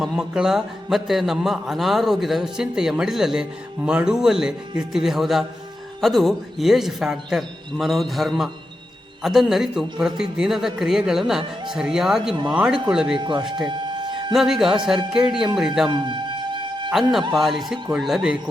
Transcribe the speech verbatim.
ಮೊಮ್ಮಕ್ಕಳ ಮತ್ತು ನಮ್ಮ ಅನಾರೋಗ್ಯದ ಚಿಂತೆಯ ಮಡಿಲಲ್ಲೇ ಮಡುವಲ್ಲೇ ಇರ್ತೀವಿ. ಹೌದಾ? ಅದು ಏಜ್ ಫ್ಯಾಕ್ಟರ್, ಮನೋಧರ್ಮ. ಅದನ್ನರಿತು ಪ್ರತಿದಿನದ ಕ್ರಿಯೆಗಳನ್ನು ಸರಿಯಾಗಿ ಮಾಡಿಕೊಳ್ಳಬೇಕು ಅಷ್ಟೇ. ನಾವೀಗ ಸರ್ಕೇಡಿಯಂ ರಿದಮ್ ಅನ್ನು ಪಾಲಿಸಿಕೊಳ್ಳಬೇಕು.